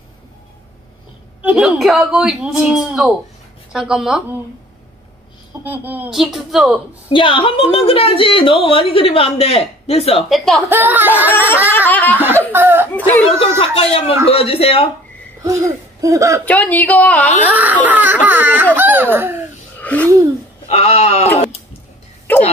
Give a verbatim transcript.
이렇게 하고 직소. 잠깐만. 직소. 야, 한 번만 그려야지. 너무 많이 그리면 안 돼. 됐어. 됐다. 자, 좀 가까이 한번 보여주세요. 전 이거 안 그렸어요. 아.